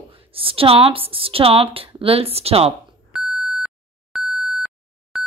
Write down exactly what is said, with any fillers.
stops, stopped, will stop.